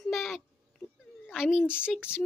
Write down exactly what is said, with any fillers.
mat I mean six